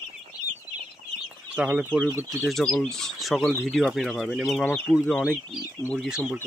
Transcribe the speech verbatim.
তাহলে পরবর্তীতে সকল সকল ভিডিও আপনারা পাবেন এবং আমার পূর্বে অনেক মুরগি সম্পর্কে